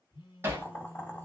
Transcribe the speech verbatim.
(no speech)